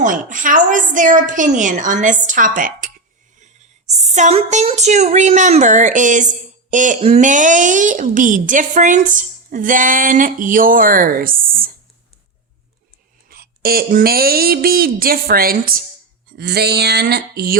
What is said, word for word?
point. How is their opinion on this topic? Something to remember is it may be different than yours. It may be different than yours.